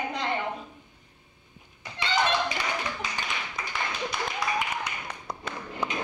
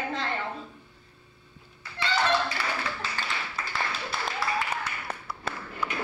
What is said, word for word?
Này không?